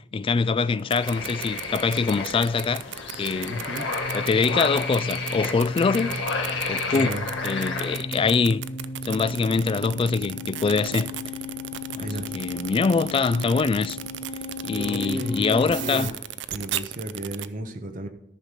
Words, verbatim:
En cambio, capaz que en Chaco, no sé si, capaz que como Salta acá, eh, o te dedicas a dos cosas, o folclore o punk. Eh, eh, ahí son básicamente las dos cosas que, que puedes hacer. Así que, mirá vos, está, está bueno eso. Y, y ahora está... Me parecía que eres músico también.